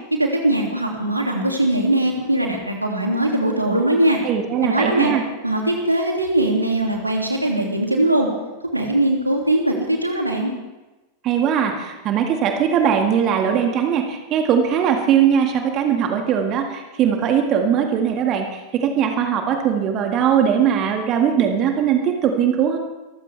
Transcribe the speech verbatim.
giúp cho các nhà khoa học mở rộng cái suy nghĩ nè, cũng như là đặt ra câu hỏi mới cho vũ trụ luôn đó nha. Thì ra là vậy ha. Họ thiết kế cái thí nghiệm này hoặc là quan sát các đề kiểm chứng luôn, thúc đẩy cái nghiên cứu tiến về phía trước đó bạn. Hay quá à. Và mấy cái giả thuyết các bạn như là lỗ đen trắng nè, nghe cũng khá là phiêu nha so với cái mình học ở trường đó. Khi mà có ý tưởng mới kiểu này đó bạn, thì các nhà khoa học á thường dựa vào đâu để mà ra quyết định á có nên tiếp tục nghiên cứu không?